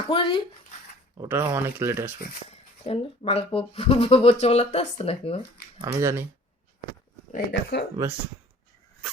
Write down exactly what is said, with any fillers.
করে ওটা অনেক লেট আসবে কেন বাংলা বলতে আসছে নাকি আমি জানি এই দেখো বাস